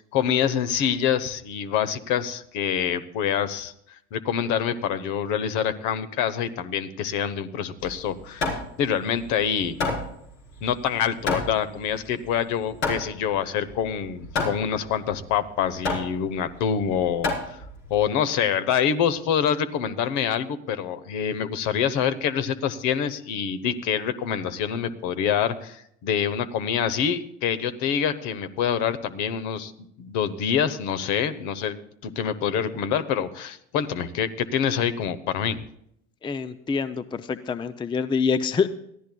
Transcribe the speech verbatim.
comidas sencillas y básicas que puedas recomendarme para yo realizar acá en mi casa y también que sean de un presupuesto de realmente ahí no tan alto, ¿verdad? Comidas que pueda yo, qué sé yo, hacer con, con unas cuantas papas y un atún o, o no sé, ¿verdad? Ahí vos podrás recomendarme algo, pero eh, me gustaría saber qué recetas tienes y de qué recomendaciones me podría dar de una comida así, que yo te diga que me pueda durar también unos dos días, no sé, no sé tú qué me podrías recomendar, pero cuéntame, ¿qué, qué tienes ahí como para mí? Entiendo perfectamente, Yerdy. Y excel-